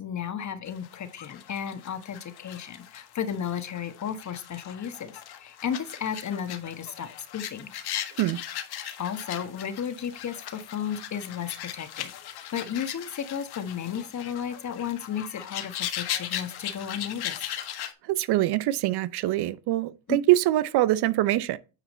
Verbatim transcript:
now have encryption and authentication for the military or for special uses, and this adds another way to stop spoofing. Hmm. Also, regular G P S for phones is less protected, but using signals from many satellites at once makes it harder for fake signals to go unnoticed. That's really interesting, actually. Well, thank you so much for all this information.